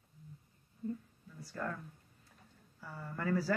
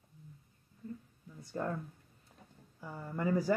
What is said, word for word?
Namaskar. Uh, my name is Zach.